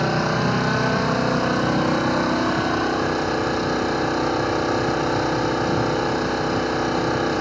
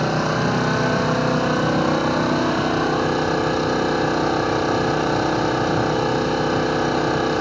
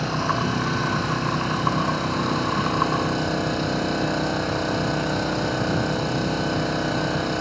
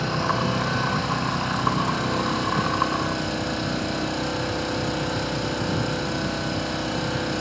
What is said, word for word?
(no speech)